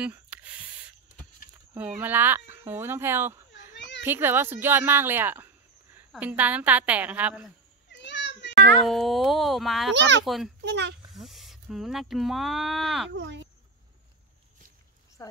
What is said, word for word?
โหมะระโหน้องแพลวพริกแบบว่าสุดยอดมากเลยอ่ะเป็นตาน้ำตาแตกครับโอ้มาแล้วครับทุกคนนี่ไงน่ากินมาก